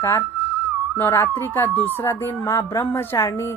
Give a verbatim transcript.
नमस्कार। नवरात्रि का दूसरा दिन माँ ब्रह्मचारिणी